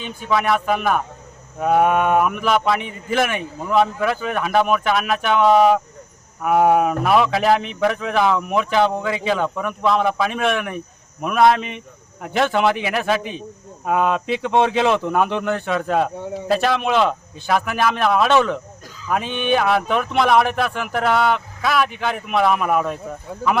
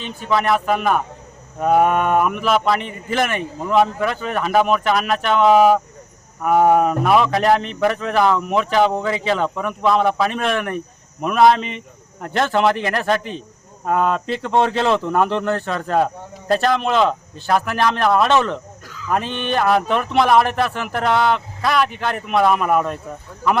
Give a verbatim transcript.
TMC पाणी असताना आम्हाला पाणी दिलं नाही म्हणून आम्ही बऱ्याच वेळेस हांडा मोर्चा अन्नाच्या नावाखाली आम्ही बऱ्याच वेळेस मोर्चा वगैरे केला, परंतु आम्हाला पाणी मिळालं नाही म्हणून आम्ही जलसमाधी घेण्यासाठी पिकअपवर गेलो होतो नांदूर नदीश्वरच्या. त्याच्यामुळं शासनाने आम्ही अडवलं आणि जर तुम्हाला अडवायचं असेल तर काय अधिकार आहे तुम्हाला आम्हाला अडवायचं? आम्हाला